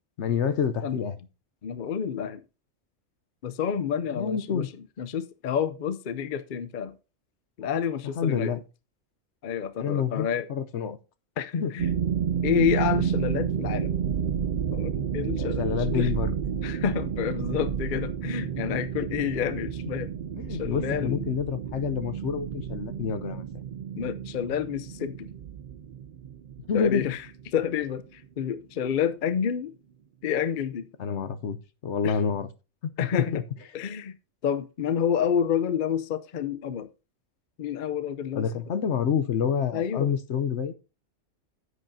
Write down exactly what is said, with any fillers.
مان يونايتد وتحتيه انا الاهلي. أنا بقول الاهلي، بس هو مبني على يعني مانش- نشوف. مش- مانشستر اهو. بص دي اجابتين فعلا، الاهلي ومانشستر الحمد يونايتد. لله. ايوه انا طبعا المفروض تمام. اتفرج في نقط. ايه هي اعلى الشلالات في العالم؟ ايه شلالات الشلالات؟ دريم بارك. بالظبط كده. يعني هيكون ايه يعني؟ مش فاهم. بص احنا شلال ممكن نضرب حاجه اللي مشهوره، ممكن شلالات نياجرا مثلا. م- شلال ميسيسيبي تقريبا. تقريبا. شلال انجل. ايه انجل دي؟ انا ما اعرفوش والله، انا ما اعرف. طب من هو اول رجل لمس سطح القمر؟ مين اول رجل فده لمس كان سطح؟ حد معروف اللي هو ايوه ارمسترونج باين.